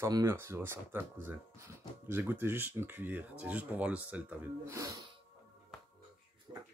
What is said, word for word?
Tant mieux, sur certains cousin. J'ai goûté juste une cuillère. C'est juste pour voir le sel, t'as vu.